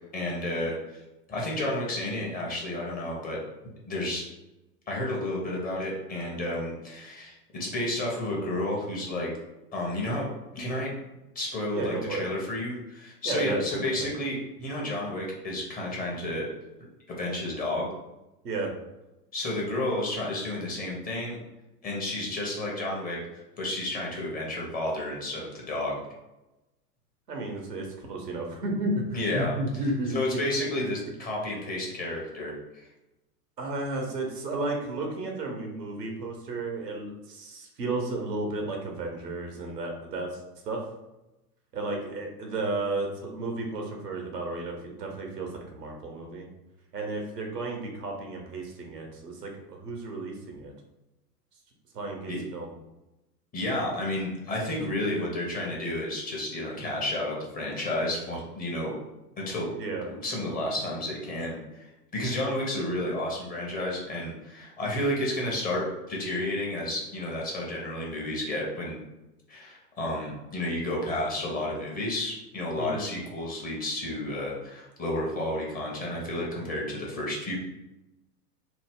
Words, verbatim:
And uh, I think John Wick's in it, actually. I don't know, but there's I heard a little bit about it, and um, it's based off of a girl who's like, um, you know how, can I spoil Yeah, like go the for it. trailer for you? So Yeah, yeah, yeah. so basically, you know, John Wick is kind of trying to avenge his dog. Yeah. So the girl is trying is doing the same thing, and she's just like John Wick, but she's trying to avenge her father instead of the dog. I mean, it's it's close enough. Yeah. So it's basically this copy and paste character. Uh, so it's uh, like looking at their mu- movie poster, it s- feels a little bit like Avengers and that that s- stuff. And like it, the the movie poster for the Battle Royale fe- definitely feels like a Marvel movie. And if they're going to be copying and pasting it, so it's like who's releasing it? S- Silent Gates Y- film. Yeah, I mean, I think really what they're trying to do is just, you know, cash out on the franchise, well, you know, until Yeah. some of the last times they can. Because John Wick's a really awesome franchise, and I feel like it's gonna start deteriorating as, you know, that's how generally movies get when um, you know, you go past a lot of movies. You know, a lot of Mm-hmm. sequels leads to uh, lower quality content, I feel like, compared to the first few.